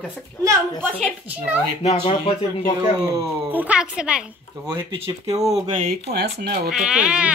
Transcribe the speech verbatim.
Essa aqui, ó. Não, não essa posso repetir, não. Não, repetir não agora pode ser com qualquer um. Com qual que você vai? Eu vou repetir porque eu ganhei com essa, né? A outra ah. eu perdi.